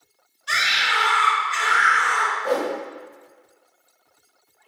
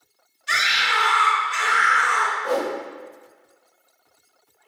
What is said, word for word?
(no speech)